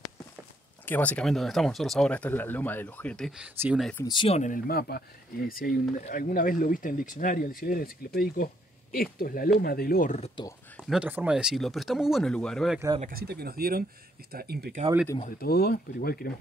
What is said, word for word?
que es básicamente donde estamos nosotros ahora. Esta es la Loma del Ojete. Si hay una definición en el mapa, eh, si hay un, alguna vez lo viste en el diccionario, en el diccionario enciclopédico, esto es la Loma del Orto. No otra forma de decirlo, pero está muy bueno el lugar. Voy a aclarar, la casita que nos dieron está impecable, tenemos de todo, pero igual queremos